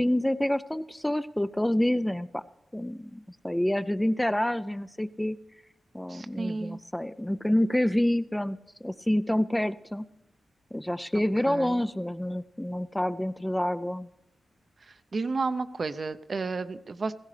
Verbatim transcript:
Vinhos até gostam de pessoas, pelo que eles dizem, pá, não sei, e às vezes interagem, não sei o quê, oh, mas não Sim. sei, nunca, nunca vi, pronto, assim tão perto. Já cheguei a ver ao Ok. longe, mas não, não estar dentro d'água. Diz-me lá uma coisa, ah, vós-